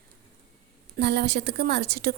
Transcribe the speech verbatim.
നല്ല വശത്തേക്ക് മറിച്ചിട്ട്